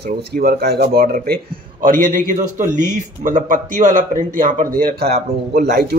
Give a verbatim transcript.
Swarovski work आएगा border पे। और ये देखिए दोस्तों लीफ मतलब पत्ती वाला प्रिंट यहाँ पर दे रखा है आप लोगों को, लाइट